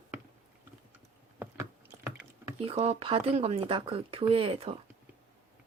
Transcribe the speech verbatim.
이거 받은 겁니다. 그 교회에서.